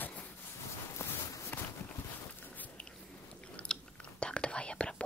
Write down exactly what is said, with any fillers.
Так, давай я